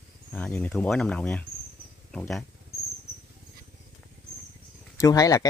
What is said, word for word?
À, vườn này thu bói năm đầu nha, một trái. Chú thấy là cái